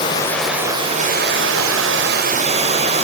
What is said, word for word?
(no speech)